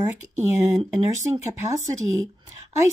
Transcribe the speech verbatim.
work in a nursing capacity, I